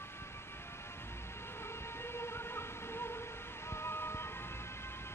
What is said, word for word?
(no speech)